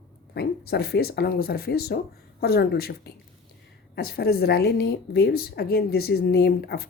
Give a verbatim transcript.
fine, surface, along the surface, so horizontal shifting. As far as Rayleigh waves, again this is named after